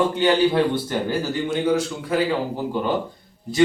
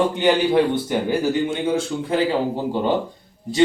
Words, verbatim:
Clearly ভাবে বুঝতে হবে। যদি মনে করো সংখ্যারেখা অঙ্কন করো